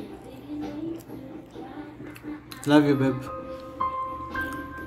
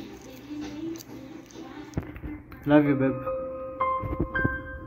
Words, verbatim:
Love you, babe.